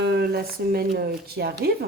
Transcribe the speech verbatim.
la semaine qui arrive.